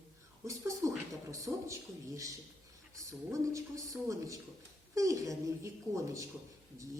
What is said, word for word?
Ось послухайте про сонечко віршик. Сонечко, сонечко, вигляни в віконечко.